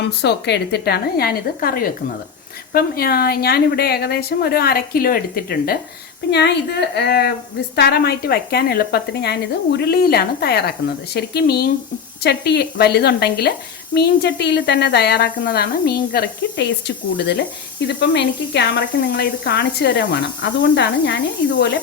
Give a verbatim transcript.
മാംസമൊക്കെ എടുത്തിട്ടാണ് ഞാനിത് കറി വെക്കുന്നത്. അപ്പം ഞാനിവിടെ ഏകദേശം ഒരു അര കിലോ എടുത്തിട്ടുണ്ട്. അപ്പം ഞാൻ ഇത് വിസ്താരമായിട്ട് വയ്ക്കാൻ എളുപ്പത്തിന് ഞാനിത് ഉരുളിയിലാണ് തയ്യാറാക്കുന്നത്. ശരിക്കും മീൻ ചട്ടി വലുതുണ്ടെങ്കിൽ മീൻ ചട്ടിയിൽ തന്നെ തയ്യാറാക്കുന്നതാണ് മീൻ കറിക്ക് ടേസ്റ്റ് കൂടുതൽ. ഇതിപ്പം എനിക്ക് ക്യാമറയ്ക്ക് നിങ്ങളെ ഇത് കാണിച്ചു തരാൻ വേണം, അതുകൊണ്ടാണ് ഞാൻ ഇതുപോലെ